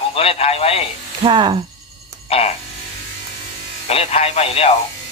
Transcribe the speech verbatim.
ผมก็เลยถ่ายไว้ค่ะอ่าก็เลยถ่ายไว้แล้ว